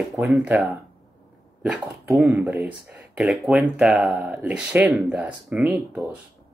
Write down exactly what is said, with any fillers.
que cuenta las costumbres, que le cuenta leyendas, mitos,